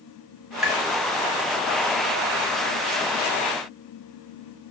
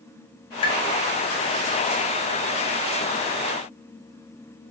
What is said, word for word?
(no speech)